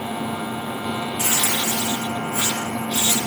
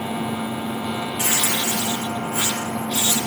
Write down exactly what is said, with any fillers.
(no speech)